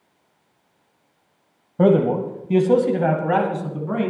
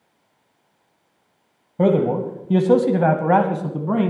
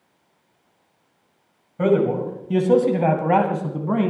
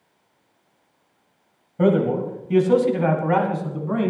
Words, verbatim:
Furthermore, the associative apparatus of the brain